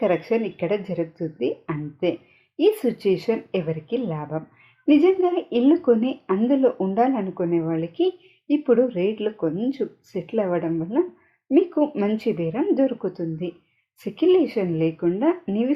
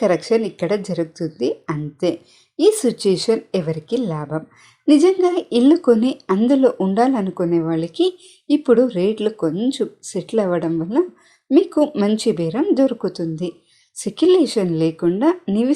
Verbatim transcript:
Correction ఇక్కడ జరుగుతుంది అంతే. ఈ సిచ్యుయేషన్ ఎవరికి లాభం. నిజంగా ఇల్లు కొని అందులో ఉండాలనుకునే వాళ్ళకి ఇప్పుడు రేట్లు కొంచెం సెటిల్ అవ్వడం వల్ల మీకు మంచి బేరం దొరుకుతుంది. సెక్యులేషన్ లేకుండా నివి